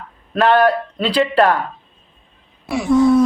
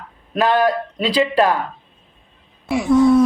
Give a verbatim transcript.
na ni Chetta